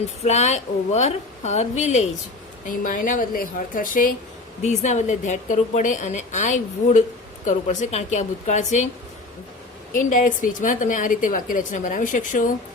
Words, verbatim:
fly over her village. અહીં માયના બદલે હર થશે, ધીઝના બદલે ધેટ કરવું પડે અને આઈ વુડ કરવું પડશે કારણ કે આ ભૂતકાળ છે. ઇનડાયરેક્ટ સ્પીચમાં તમે આ રીતે વાક્ય રચના બનાવી શકશો.